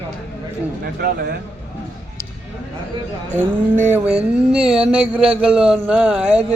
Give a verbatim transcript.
ఎన్ని ఎన్ని అనుగ్రహాలు ఉన్నా